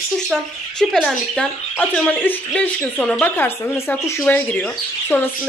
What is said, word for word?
Kuştan şüphelendikten atıyorum hani üç beş gün sonra bakarsınız mesela kuş yuvaya giriyor. Sonrasında